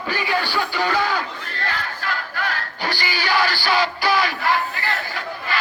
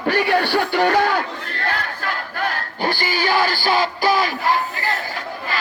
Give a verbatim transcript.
লীগের শত্রুরা হুঁশিয়ার সাবধান।